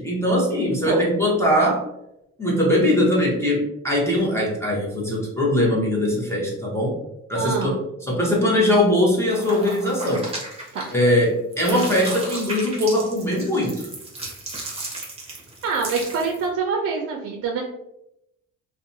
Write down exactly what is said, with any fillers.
Então, assim, você vai ter que botar muita bebida também, porque aí tem um. Aí, aí eu vou dizer outro problema, amiga, dessa festa, tá bom? Pra vocês, Ah, pla- só pra você planejar o bolso e a sua organização. tá. É, é uma festa que induz o povo a comer muito. Ah, mas quarenta anos é uma vez na vida, né?